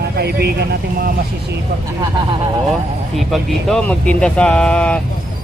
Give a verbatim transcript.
Mga kaibigan natin mga masisipag. Oo, sipag dito, magtinda sa